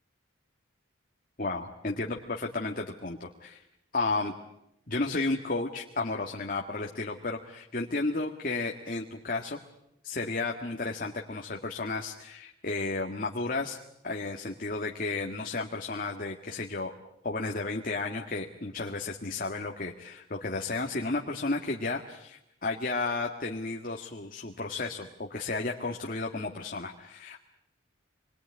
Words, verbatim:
Wow, entiendo perfectamente tu punto. Am, yo no soy un coach amoroso ni nada por el estilo, pero yo entiendo que en tu caso sería como interesante conocer personas eh, maduras, eh, en el sentido de que no sean personas de, qué sé yo, jóvenes de veinte años que muchas veces ni saben lo que, lo que desean, sino una persona que ya haya tenido su, su proceso o que se haya construido como persona.